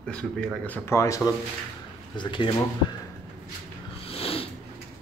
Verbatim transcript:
this would be like a surprise for them as they came up.